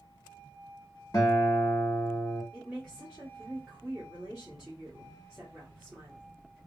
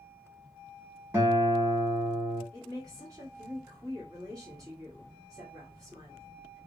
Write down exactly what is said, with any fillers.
It makes such a very queer relation to you, said Ralph, smiling.